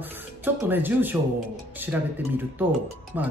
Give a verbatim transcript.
ちょっとね住所を調べてみると、まあ、